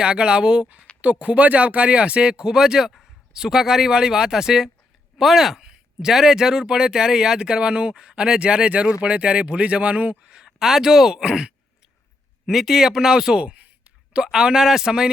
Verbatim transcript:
આગળ આવો તો ખૂબ જ આવકાર્ય હશે, ખૂબ જ સુખાકારીવાળી વાત હશે. પણ જ્યારે જરૂર પડે ત્યારે યાદ કરવાનું અને જ્યારે જરૂર પડે ત્યારે ભૂલી જવાનું. આ જો નીતિ અપનાવશો તો આવનારા સમયની